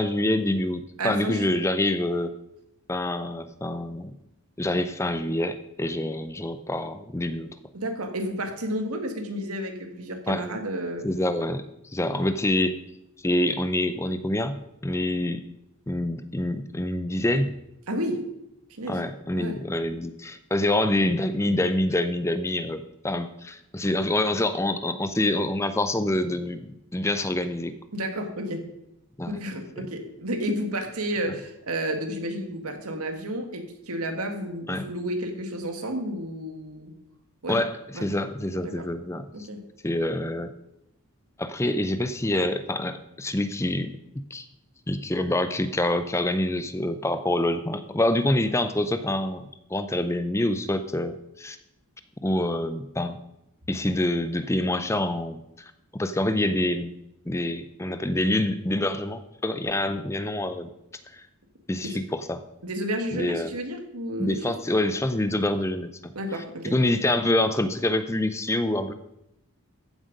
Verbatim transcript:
juillet, début août. À Enfin, du fin coup, je- juillet. j'arrive euh, fin, fin, j'arrive fin juillet et je, je repars début août, quoi. D'accord. Et vous partez nombreux parce que tu me disais avec plusieurs Ouais, camarades. c'est euh, ça, ouais. C'est ça. En fait, c'est, c'est, on est, on est combien? On est une, une, une dizaine? Ah oui, punaise. Ouais, on Ouais. est, ouais, dix. Enfin, c'est vraiment des d'amis, d'amis, d'amis, d'amis. euh, enfin, on s'est- on, on, s'est- on, on, s'est- on a fait en sorte de, de, de bien s'organiser, quoi. D'accord, ok. Ouais, D'accord, ok. Et vous partez, euh, euh, donc j'imagine que vous partez en avion et puis que là-bas vous, ouais. vous louez quelque chose ensemble ou... Ouais, Ouais, ouais, c'est ça, c'est ça, c'est d'accord, ça, c'est ça. ok. C'est, euh, Après, et je sais pas si euh, enfin, euh, celui qui, qui, qui, bah, qui, qui a- qui organise ce- par rapport au logement. Bah, du coup, on hésitait entre soit un grand Airbnb ou soit euh, ou euh, enfin, essayer de, de payer moins cher en parce qu'en fait il y a des des on appelle des lieux d'hébergement. Je sais pas, Il y a un, il y a un nom euh, spécifique Des, pour ça. des auberges de Des jeunesse, euh, tu veux dire? Ou des je pense ouais, je pense que c'est des auberges de jeunesse. Ouais. D'accord, ok. Du coup, on hésitait un peu entre le truc un peu plus luxueux ou un peu